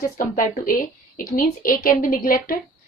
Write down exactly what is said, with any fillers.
as compared to A. It means A can be neglected.